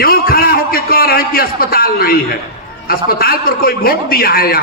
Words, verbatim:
क्यों खड़ा होके कह रहे हैं कि अस्पताल नहीं है? अस्पताल पर कोई वोट दिया है?